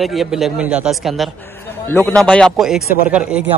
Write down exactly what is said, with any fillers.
ये ब्लैक मिल जाता है इसके अंदर। लुक ना भाई आपको एक से बढ़कर एक यहाँ